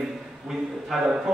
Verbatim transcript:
with the title